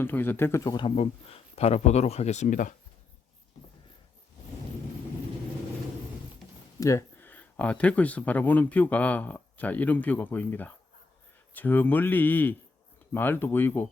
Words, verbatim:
통해서 데크 쪽을 한번 바라보도록 하겠습니다. 예, 아, 데크에서 바라보는 뷰가 자 이런 뷰가 보입니다. 저 멀리 마을도 보이고